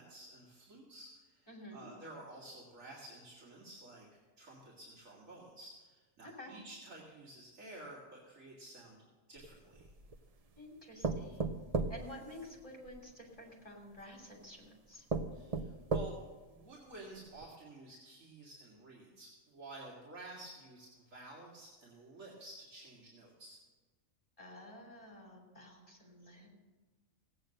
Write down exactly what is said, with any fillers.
and flutes. Mm-hmm. Uh, there are also brass instruments like trumpets and trombones. Now, Okay. each type uses air but creates sound differently. Interesting. And what makes woodwinds different from brass instruments? Well, woodwinds often use keys and reeds, while brass use valves and lips to change notes. Oh, bells and lips.